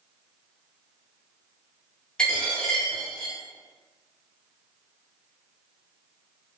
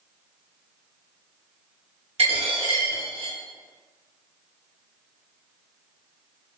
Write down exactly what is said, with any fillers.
(no speech)